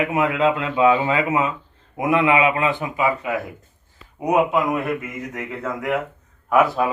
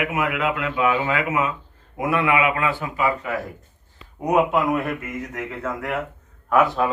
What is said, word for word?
ਮਹਿਕਮਾ ਜਿਹੜਾ ਆਪਣੇ ਬਾਗ ਮਹਿਕਮਾ ਉਹਨਾਂ ਨਾਲ ਆਪਣਾ ਸੰਪਰਕ ਹੈ, ਉਹ ਆਪਾਂ ਨੂੰ ਇਹ ਬੀਜ ਦੇ ਕੇ ਜਾਂਦੇ ਆ ਹਰ ਸਾਲ।